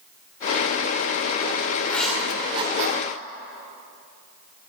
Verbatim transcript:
(no speech)